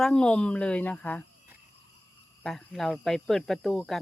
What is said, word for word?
ระงมเลยนะคะไปเราไปเปิดประตูกัน